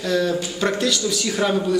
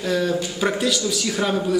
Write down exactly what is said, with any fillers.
Практично всі храми були